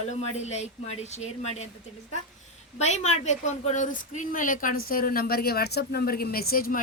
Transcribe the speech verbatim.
Follow ಮಾಡಿ, like ಮಾಡಿ, share ಮಾಡಿ ಅಂತ ತಿಳಿಸ್ತಾ, ಬೈ ಮಾಡಬೇಕು ಅಂದ್ಕೊಂಡವರು ಸ್ಕ್ರೀನ್ ಮೇಲೆ ಕಾಣಿಸ್ತಾ ಇರೋ ನಂಬರ್ಗೆ ವಾಟ್ಸಪ್ ನಂಬರ್ಗೆ ಮೆಸೇಜ್ ಮಾಡಿ.